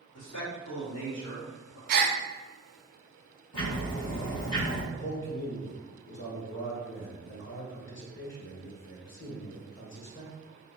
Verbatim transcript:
the spectacle of nature. The whole community is on the broad end, and our participation in the event seems unsustainable.